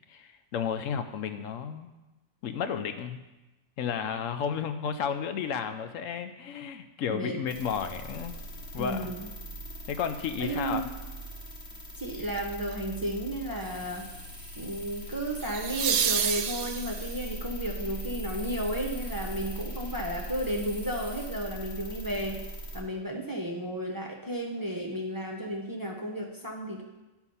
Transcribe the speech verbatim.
Đồng hồ sinh học của mình nó bị mất ổn định, nên là hôm hôm sau nữa đi làm nó sẽ kiểu bị Mệt. mệt mỏi. Vâng. Ừ. Thế còn chị thì sao ạ? Chị làm giờ hành chính nên là ừ, cứ sáng đi được chiều về thôi, nhưng mà tuy nhiên thì công việc nhiều khi nó nhiều ấy, nên là mình cũng không phải là cứ đến đúng giờ hết giờ là mìnhถึงđi về, mà mình vẫn phải ngồi lại thêm để mình làm cho đến khi nào công việc xong thì